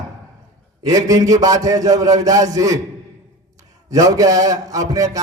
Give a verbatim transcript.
एक दिन की बात है जब रविदास जी जब क्या है अपने